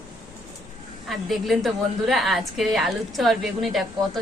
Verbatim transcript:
আর দেখলেন তো বন্ধুরা আজকের এই আলুর চপ আর বেগুনিটা কত